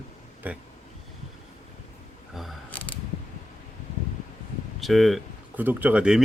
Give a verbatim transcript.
백. 아, 제 구독자가 네 명